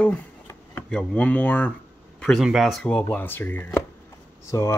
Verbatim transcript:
We got one more Prizm basketball blaster here. So uh,